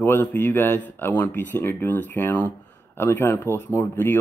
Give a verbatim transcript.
it wasn't for you guys, I wouldn't be sitting here doing this channel. I've been trying to post more videos.